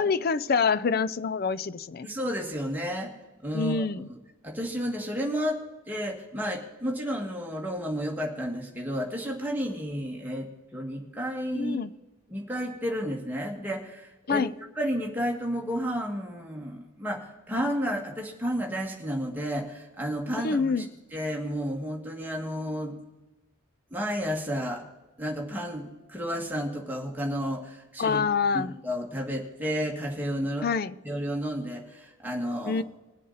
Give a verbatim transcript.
に関してはフランスの方が美味しいですね。そうですよね。ううん。ん。私はね、それもあって、まあ、もちろんあのローマも良かったんですけど、私はパリに、えっと、2う回、ん。にかい行ってるんですね。で、えっと、はい。やっぱりにかいともご飯、まあ、パンが、私パンが大好きなので、あの、パンが欲うんうん。しくて、もう本当にあの、毎朝、なんかパン、クロワッサンとか他の種類のパンとあかを食べて、カフェオレあ、はい。を飲んで、あうん。の、